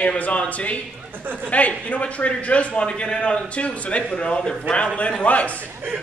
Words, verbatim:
Amazon tea. Hey, you know what? Trader Joe's wanted to get in on it too, so they put it on their brown linen rice.